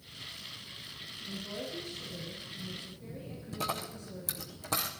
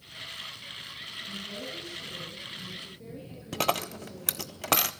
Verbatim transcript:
Before we begin, we need to be very accurate.